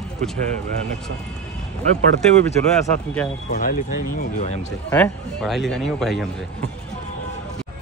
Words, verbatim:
कुछ है भयानक सा। अरे पढ़ते हुए भी चलो यार, साथ में क्या है, पढ़ाई लिखाई नहीं होगी भाई हमसे, हैं पढ़ाई लिखाई नहीं हो पाएगी हमसे।